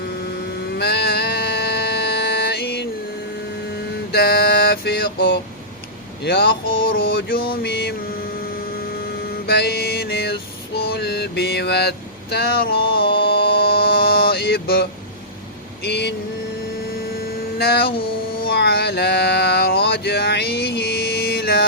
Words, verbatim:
ماء دافق يخرج من بين الصلب والترائب إنه على رجعه